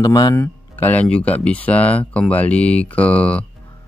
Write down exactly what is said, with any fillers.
teman-teman, kalian juga bisa kembali ke